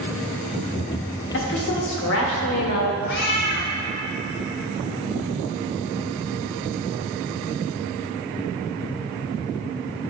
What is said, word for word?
Has Priscilla scratched any levels?